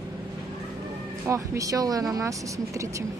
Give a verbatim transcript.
О, веселые ананасы, смотрите.